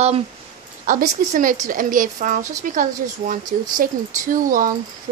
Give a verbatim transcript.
Um, I'll basically submit it to the N B A Finals just because I just want to. It's taking too long for